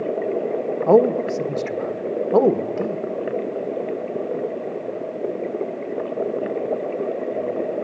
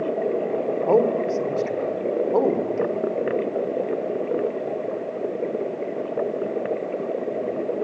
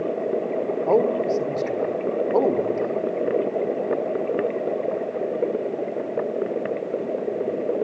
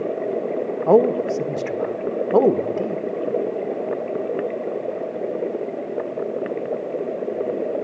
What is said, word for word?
Oh, seems to work. Oh, indeed.